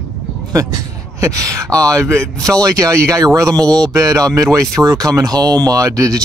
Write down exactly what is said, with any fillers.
uh, felt like uh, you got your rhythm a little bit uh, midway through coming home. Uh, did, did